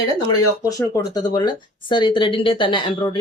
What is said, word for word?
നമ്മുടെ yoke portion കൊടുത്തതുപോലെ sir ഈ ത്രെഡിന്റെ തന്നെ എംബ്രോയിഡറി